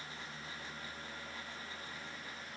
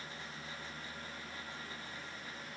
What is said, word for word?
(no speech)